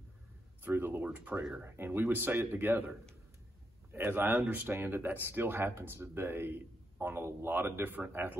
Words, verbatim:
through the Lord's Prayer. And we would say it together. As I understand it, that still happens today on a lot of different athletic